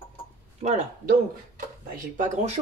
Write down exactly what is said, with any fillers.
Voilà, donc, bah, j'ai pas grand-chose.